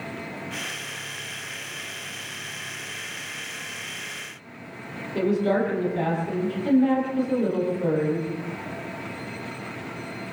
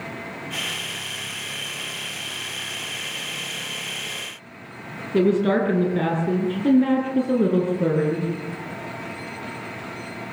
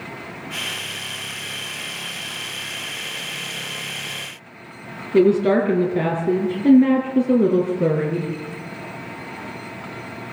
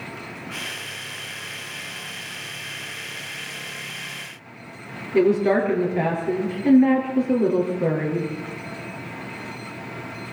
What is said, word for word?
It was dark in the passage, and Madge was a little flurried.